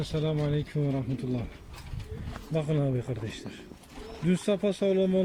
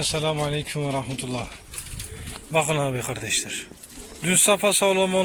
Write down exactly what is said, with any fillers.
Esselamu Aleyküm ve Rahmetullah. Bakın abi kardeşler. Dün sapasağlam